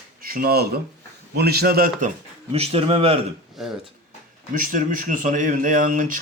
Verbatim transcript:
Şunu aldım. Bunun içine taktım. Müşterime verdim. Evet. Müşterim üç gün sonra evinde yangın çıktı.